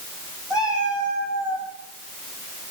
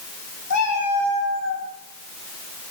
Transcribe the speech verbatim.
(no speech)